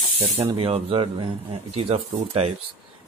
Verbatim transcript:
that can be observed when uh, it is of two types.